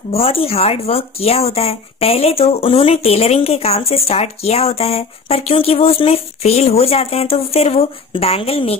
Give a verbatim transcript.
बहुत ही hard work किया होता है। पहले तो उन्होंने टेलरिंग के काम से स्टार्ट किया होता है, पर क्योंकि वो उसमें फेल हो जाते हैं तो फिर वो बैंगल मेक